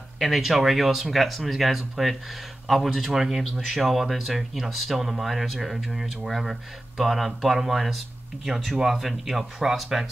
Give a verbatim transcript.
N H L regular. Some guys, some of these guys have played upwards of two hundred games on the show. Others are, you know, still in the minors or, or juniors or wherever. But um, bottom line is, you know, too often, you know, prospects